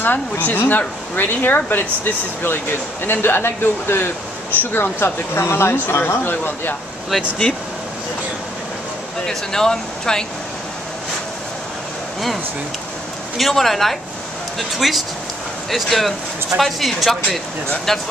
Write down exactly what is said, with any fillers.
which mm-hmm. is not ready here, but it's this is really good. And then the, I like the the sugar on top, the caramelized mm-hmm. sugar uh-huh. is really well. Yeah. So let's dip. Okay, so now I'm trying. Mm. You know what I like? The twist is the spicy chocolate. Yes. That's